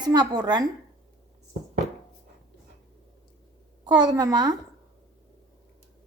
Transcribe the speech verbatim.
சிமா போடுறேன், கோதுமைமா,